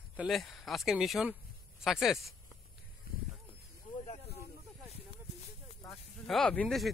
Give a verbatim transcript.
তাহলে আজকের mission success. হ্যাঁ ভিনদেশ